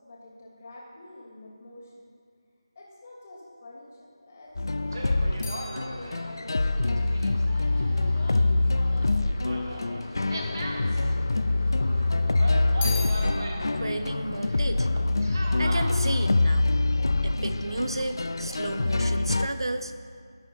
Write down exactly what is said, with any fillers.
but it grabbed me in mid motion. It's not just furniture, it's training montage. I can see it now. Epic music, slow motion struggles,